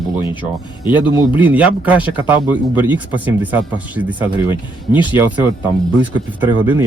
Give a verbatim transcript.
було нічого. І я думаю, блін, я б краще катав би UberX по сімдесят, по шістдесят гривень, ніж я оце от там близько півтори години